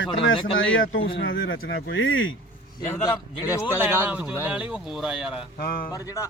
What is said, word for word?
ਮੈਂ ਸੁਣਾਈ ਆ ਤੂੰ ਸੁਣਾ ਦੇ ਰਚਨਾ ਕੋਈ। ਜਿਹੜੇ ਉਹ ਵਾਲੀ ਉਹ ਹੋਰ ਆ ਯਾਰ, ਪਰ ਜਿਹੜਾ